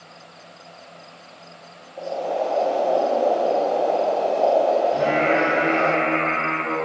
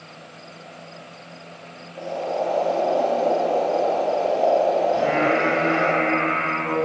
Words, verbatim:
(no speech)